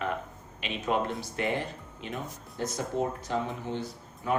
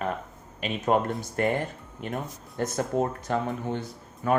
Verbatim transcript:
uh, any problems there, you know. Let's support someone who is not